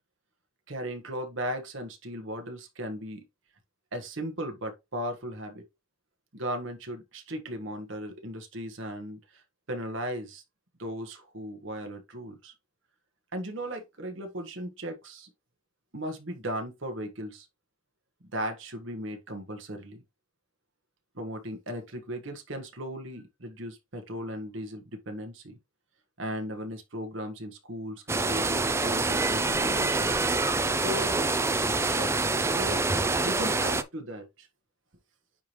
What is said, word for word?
Carrying cloth bags and steel bottles can be a simple but powerful habit. Government should strictly monitor industries and penalize those who violate rules. And you know, like regular pollution checks must be done for vehicles. That should be made compulsorily. Promoting electric vehicles can slowly reduce petrol and diesel dependency. And awareness programs in schools can create to that.